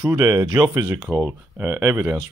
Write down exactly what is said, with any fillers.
through the geophysical uh, evidence,